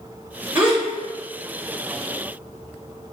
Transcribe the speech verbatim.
(no speech)